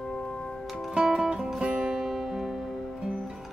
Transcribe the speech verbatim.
(no speech)